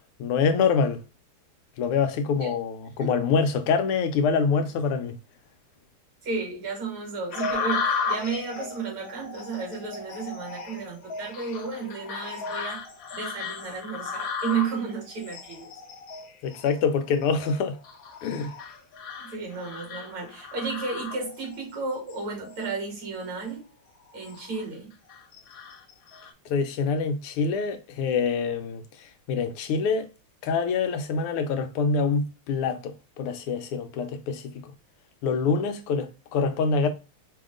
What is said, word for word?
No es normal. Lo veo así Ya. como, como almuerzo. Carne equivale a almuerzo para mí. Sí, ya somos dos, pero ya me he ido acostumbrando acá, entonces a veces los fines de semana que me levanto tarde digo, bueno, de una vez voy a desayunar, almorzar y me como unos chilaquiles. Exacto, ¿por qué no? Sí, no, no es normal. Oye, ¿y qué, y qué es típico o bueno, tradicional en Chile? Tradicional en Chile. Em, mira, en Chile cada día de la semana le corresponde a un plato, por así decirlo, un plato específico. Los lunes corre- corresponde a